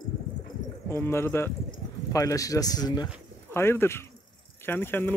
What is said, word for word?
Onları da paylaşacağız sizinle. Hayırdır? Kendi kendine